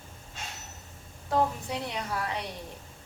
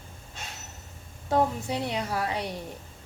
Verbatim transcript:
ต้มใส่นี่นะคะไอ้